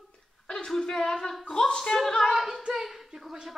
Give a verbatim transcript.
Og den tog et vejr. Grussterne regner i dag. Jeg kommer, jeg